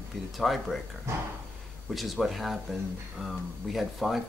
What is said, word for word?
be the tiebreaker, which is what happened. Um, we had five